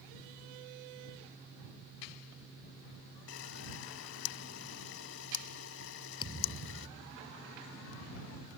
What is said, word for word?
(no speech)